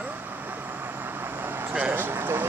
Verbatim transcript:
Okay.